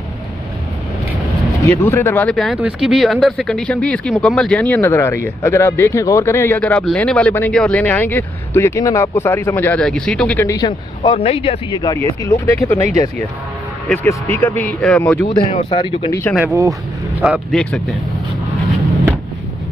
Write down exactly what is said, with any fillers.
ये दूसरे दरवाजे पे आए तो इसकी भी अंदर से कंडीशन भी इसकी मुकम्मल जेन्युइन नज़र आ रही है। अगर आप देखें, गौर करें, या अगर आप लेने वाले बनेंगे और लेने आएंगे तो यकीनन आपको सारी समझ आ जाएगी। सीटों की कंडीशन और नई जैसी ये गाड़ी है, इसकी लुक देखें तो नई जैसी है। इसके स्पीकर भी मौजूद हैं और सारी जो कंडीशन है वो आप देख सकते हैं।